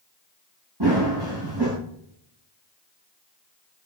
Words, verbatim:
(no speech)